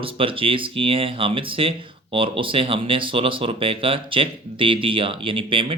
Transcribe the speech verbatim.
purchase किए हैं हामिद से और उसे हमने सोलह सौ रुपये का चेक दे दिया, यानी पेमेंट